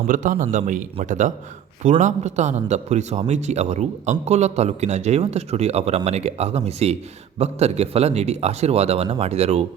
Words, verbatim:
ಅಮೃತಾನಂದಮಯಿ ಮಠದ ಪೂರ್ಣಾಮೃತಾನಂದ ಪುರಿ ಸ್ವಾಮೀಜಿ ಅವರು ಅಂಕೋಲಾ ತಾಲೂಕಿನ ಜಯವಂತ ಸ್ಟುಡಿಯೋ ಅವರ ಮನೆಗೆ ಆಗಮಿಸಿ ಭಕ್ತರಿಗೆ ಫಲ ನೀಡಿ ಆಶೀರ್ವಾದವನ್ನು ಮಾಡಿದರು.